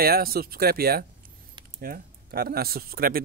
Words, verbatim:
ya, subscribe ya. Ya, karena subscribe itu